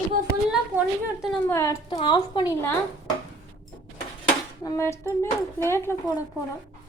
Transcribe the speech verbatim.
இப்போ ஃபுல்லாக பொரிஞ்சு எடுத்து நம்ம எடுத்து ஆஃப் பண்ணிடலாம். நம்ம எடுத்துட்டு பிளேட்டில் போட போகிறோம்.